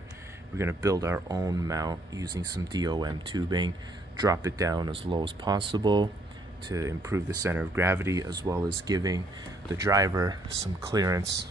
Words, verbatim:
We're going to build our own mount using some D O M tubing, drop it down as low as possible to improve the center of gravity, as well as giving the driver some clearance